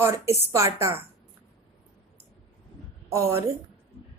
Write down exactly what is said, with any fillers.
और स्पार्टा और